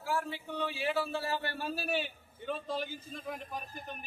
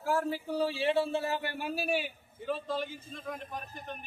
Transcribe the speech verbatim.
కార్మికులు ఏడు వందల యాభై మందిని ఈరోజు తొలగించినటువంటి పరిస్థితి ఉంది.